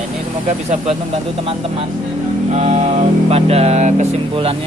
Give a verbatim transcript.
Ini semoga bisa buat membantu teman-teman uh, pada kesimpulannya.